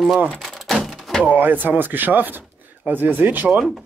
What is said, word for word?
Oh, jetzt haben wir es geschafft. Also ihr seht schon,